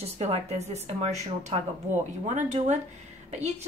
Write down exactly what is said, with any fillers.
just feel like there's this emotional tug of war. You want to do it, but you